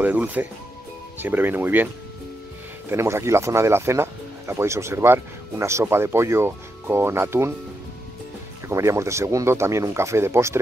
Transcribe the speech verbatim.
de dulce, siempre viene muy bien. Tenemos aquí la zona de la cena, la podéis observar, una sopa de pollo con atún, que comeríamos de segundo, también un café de postre.